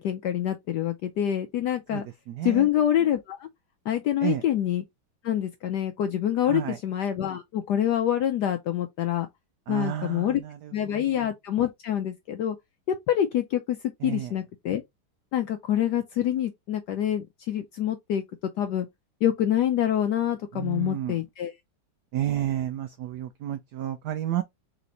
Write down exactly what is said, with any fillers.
喧嘩になってるわけで、で、なんかそうです自分ね。が折れれば、相手の意ええ。見に、なんですかね、こう自分が折れてはい。しまえば、もうこれは終わるんだと思ったら、なんかもうああ、折れてなるしまえばいいやほど。って思っちゃうんですけど、やっぱり結局すっえきりしなえ。くて、なんかこれが積になんかね、ちり積もっていくと多分良くないんだろうなとうーかも思ってん。いて。ええ、ま、そういうお気持ちは分かりま